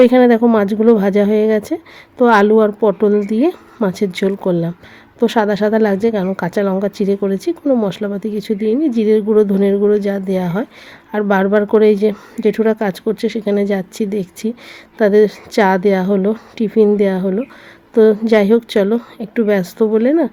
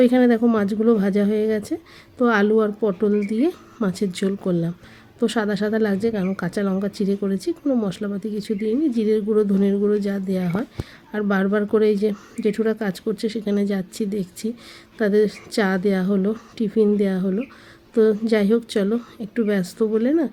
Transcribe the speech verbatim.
এখানে দেখো মাছগুলো ভাজা হয়ে গেছে, তো আলু আর পটল দিয়ে মাছের ঝোল করলাম। তো সাদা সাদা লাগছে কারণ কাঁচা লঙ্কা চিড়ে করেছি, কোনো মশলাপাতি কিছু দিইনি, জিরের গুঁড়ো ধনের গুঁড়ো যা দেওয়া হয়। আর বারবার করে এই যে জেঠুরা কাজ করছে সেখানে যাচ্ছি, দেখছি, তাদের চা দেয়া হলো, টিফিন দেয়া হলো। তো যাই হোক চলো, একটু ব্যস্ত বলে না